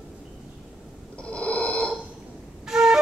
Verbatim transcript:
(no speech)